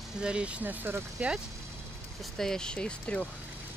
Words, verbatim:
Заречная сорок пять, состоящая из трех